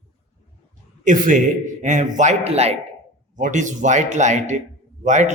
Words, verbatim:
If a, a white light, what is white light? White